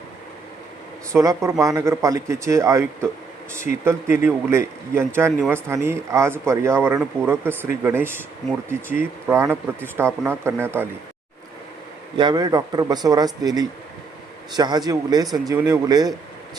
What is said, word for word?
सोलापूर महानगरपालिकेचे आयुक्त शीतल तेली उगले यांच्या निवासस्थानी आज पर्यावरणपूरक श्री गणेश मूर्तीची प्राणप्रतिष्ठापना करण्यात आली। यावेळी डॉक्टर बसवराज तेली, शहाजी उगले, संजीवनी उगले,